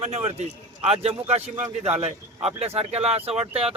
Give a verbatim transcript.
वरती आज जम्मू काश्मीरमध्ये झालंय. आपल्यासारख्याला असं वाटतंय